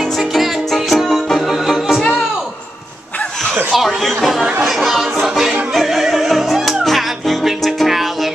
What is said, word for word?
Are you working on something new?